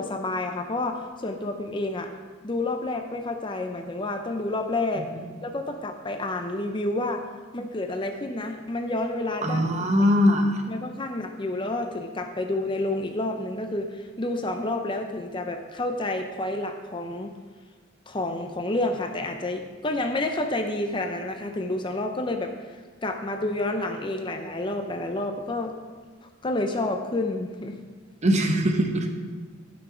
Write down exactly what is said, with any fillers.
สบายอะค่ะเพราะว่าส่วนตัวพิมเองอะดูรอบแรกไม่เข้าใจหมายถึงว่าต้องดูรอบแรกแล้วก็ต้องกลับไปอ่านรีวิวว่ามันเกิดอะไรขึ้นนะมันย้อนเวลาได้มันค่อนข้างหนักอยู่แล้วถึงกลับไปดูในโรงอีกรอบนึงก็คือดูสองรอบแล้วถึงจะแบบเข้าใจพอยต์หลักของของของเรื่องค่ะแต่อาจจะก็ยังไม่ได้เข้าใจดีขนาดนั้นนะคะถึงดูสองรอบก็เลยแบบกลับมาดูย้อนหลังเองหลายๆรอบหลายๆรอบก็ก็เลยชอบขึ้น